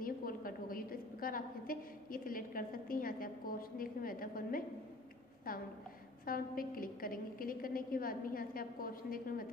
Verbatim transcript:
ये call cut हो गई, तो इस प्रकार आप जैसे ये सिलेक्ट कर सकते हैं। यहाँ से आपको ऑप्शन देखने में आता है फोन में साउंड, साउंड पे क्लिक करेंगे। क्लिक करने के बाद में यहाँ से आपको ऑप्शन देखने में आता है